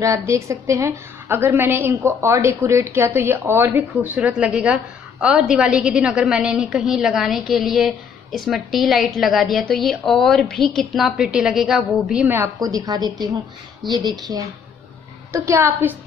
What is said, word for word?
आप देख सकते हैं अगर मैंने इनको और डेकोरेट किया तो ये और भी खूबसूरत लगेगा। और दिवाली के दिन अगर मैंने इन्हें कहीं लगाने के लिए इसमें टी लाइट लगा दिया तो ये और भी कितना प्रिटी लगेगा, वो भी मैं आपको दिखा देती हूँ। ये देखिए, तो क्या आप इस